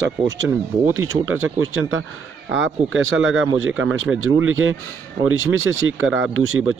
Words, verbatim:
सा क्वेश्चन, बहुत ही छोटा सा क्वेश्चन था। आपको कैसा लगा मुझे कमेंट्स में ज़रूर लिखें और इसमें से सीख कर आप दूसरे बच्चों